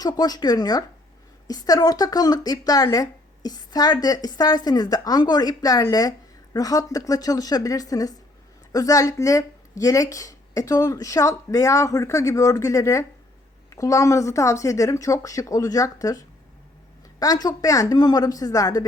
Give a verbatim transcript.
Çok hoş görünüyor. İster orta kalınlıklı iplerle, ister de, isterseniz de angora iplerle rahatlıkla çalışabilirsiniz. Özellikle yelek, etol, şal veya hırka gibi örgüleri kullanmanızı tavsiye ederim. Çok şık olacaktır. Ben çok beğendim. Umarım sizler de beğenirsiniz.